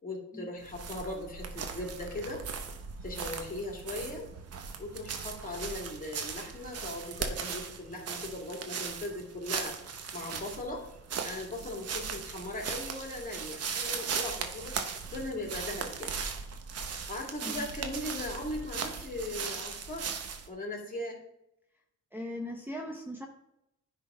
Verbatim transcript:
وتروحي حاطاها برضه في حتة زبدة كده، تشوحيها شوية وتروحي حاطة عليها اللحمة، تقعدي تقلبي في اللحمة كده لغاية ما تمتزج كلها مع البصلة. يعني البصلة ما تكونش متحمرة قوي ولا نية، لونها بيبقى ذهبي كده. عارفة انتي بقى تكملي ان عمرك ما عملتي عصار ولا ناسياه؟ آه ناسياه بس مش